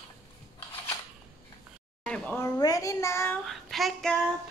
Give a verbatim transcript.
I'm all ready now. Pack up.